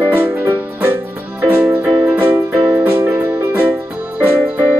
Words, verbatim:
(no speech)